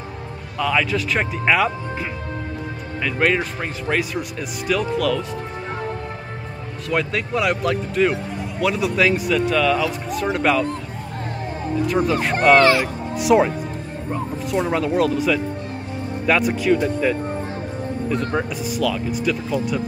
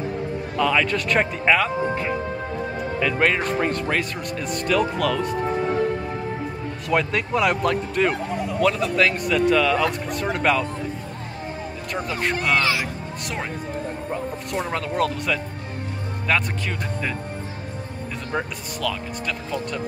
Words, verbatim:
Uh, I just checked the app, and Radiator Springs Racers is still closed. So I think what I would like to do, one of the things that uh, I was concerned about in terms of uh, soaring, soaring around the world, was that that's a cue that, that is a, very, it's a slog. It's difficult to